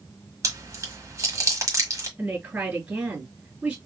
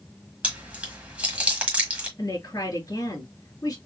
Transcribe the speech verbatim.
And they cried again. We